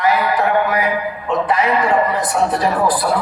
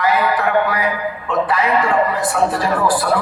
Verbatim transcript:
दाएं तरफ में और दाएं तरफ में संतजनों